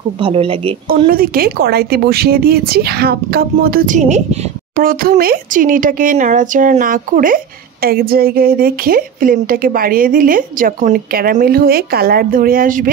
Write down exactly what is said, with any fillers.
খুব ভালো লাগে। অন্যদিকে কড়াইতে বসিয়ে দিয়েছি হাফ কাপ মতো চিনি। প্রথমে চিনিটাকে নাড়াচাড়া না করে এক জায়গায় রেখে ফ্লেমটাকে বাড়িয়ে দিলে যখন ক্যারামেল হয়ে কালার ধরে আসবে